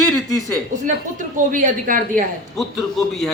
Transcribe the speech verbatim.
रीति से उसने पुत्र को भी अधिकार दिया है, पुत्र को भी है